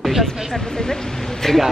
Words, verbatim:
Eu quero ficar com vocês aqui. Obrigado.